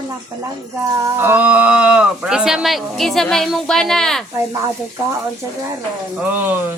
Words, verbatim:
Palangga. Oh, bravo. Kisa may, kisa may imong bana. May maado ka on sa garon. Oh.